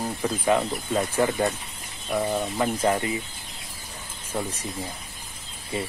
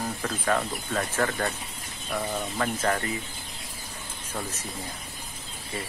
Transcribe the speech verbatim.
berusaha untuk belajar dan uh, mencari solusinya. Oke.